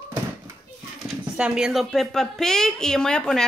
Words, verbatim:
Están viendo Peppa Pig y yo me voy a poner